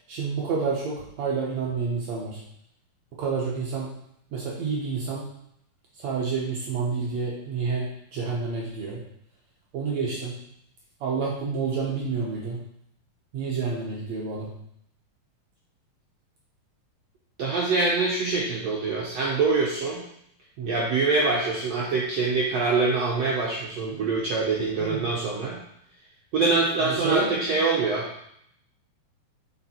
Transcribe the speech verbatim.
Şimdi bu kadar çok hala inanmayan insan var. Bu kadar çok insan, mesela iyi bir insan sadece Müslüman değil diye niye cehenneme gidiyor? Onu geçtim. Allah bunun olacağını bilmiyor muydu? Niye cehenneme gidiyor bu adam? Daha ziyade şu şekilde oluyor. Sen doğuyorsun, ya büyümeye başlıyorsun, artık kendi kararlarını almaya başlıyorsun Blue Çağ dediğin dönemden sonra. Bu dönemden sonra artık şey olmuyor.